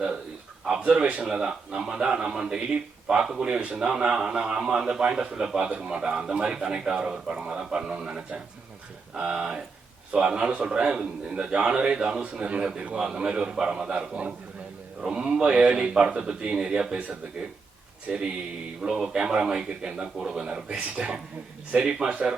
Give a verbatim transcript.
அப்சர்வேஷனில் தான் நம்ம தான் நம்ம டெய்லி பார்க்கக்கூடிய விஷயம் தான். நான் ஆனால் நம்ம அந்த பாயிண்ட் ஆஃப் வியூவில் பார்த்துக்க மாட்டோம். அந்த மாதிரி கனெக்ட் ஆகிற ஒரு படமாக தான் பண்ணணும்னு நினச்சேன். ஸோ அதனால சொல்கிறேன், இந்த ஜானரே தனுஷ்னு இருந்து எப்படி இருக்கும் அந்த மாதிரி ஒரு படமாக தான் இருக்கும். ரொம்ப ஏர்லி படத்தை பற்றி நிறையா பேசுறதுக்கு சரி இவ்வளோ கேமரா மைக் இருக்கேன்னு தான் கூட கொஞ்ச நேரம் பேசிட்டேன். சரி மாஸ்டர்